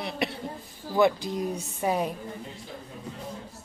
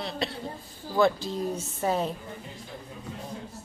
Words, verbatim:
What do you say?